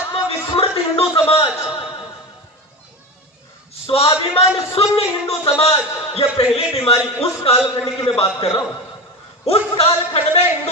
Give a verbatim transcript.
विस्मृत हिंदू समाज, स्वाभिमान शून्य हिंदू समाज, यह पहली बीमारी उस कालखंड की मैं बात कर रहा हूं। उस कालखंड में हिंदू